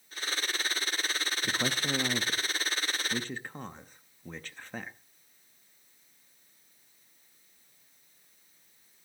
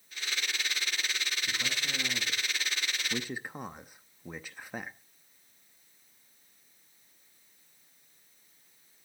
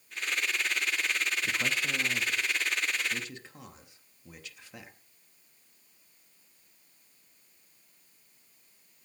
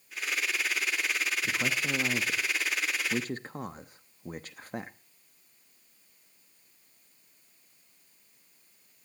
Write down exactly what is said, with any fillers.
The question arises, which is cause, which effect?